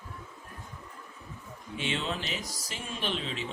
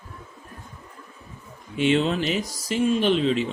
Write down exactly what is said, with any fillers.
even a single video.